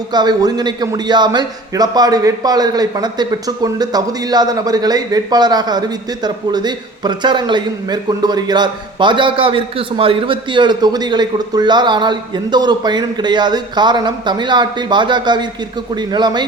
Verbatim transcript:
திமுகவை ஒருங்கிணைக்க முடியாமல் எடப்பாடி வேட்பாளர்களை பணத்தை பெற்றுக்கொண்டு தகுதியில்லாத நபர்களை வேட்பாளராக அறிவித்து தற்பொழுது பிரச்சாரங்களையும் மேற்கொண்டு வருகிறார். பாஜகவிற்கு சுமார் இருபத்தி ஏழு தொகுதிகளை கொடுத்துள்ளார். ஆனால் எந்த ஒரு பயனும் கிடையாது. காரணம், தமிழ்நாட்டில் பாஜகவிற்கு இருக்கக்கூடிய நிலைமை